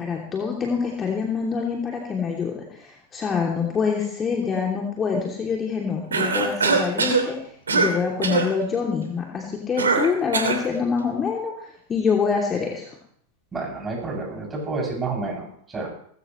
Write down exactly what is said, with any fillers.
Para todo tengo que estar llamando a alguien para que me ayude. O sea, no puede ser, ya no puedo. Entonces yo dije, no, yo voy a ser valiente y yo voy a ponerlo yo misma. Así que tú me vas diciendo más o menos y yo voy a hacer eso. Bueno, no hay problema, yo te puedo decir más o menos. O sea,